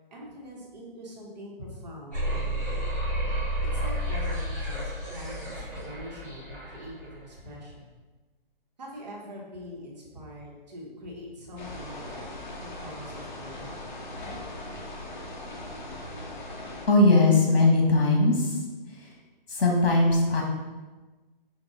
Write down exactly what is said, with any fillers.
emptiness into something profound. It's like everything has challenge the original of creative expression. Have you ever been inspired to create something like that because of your hobby? Oh, yes, many times. Sometimes I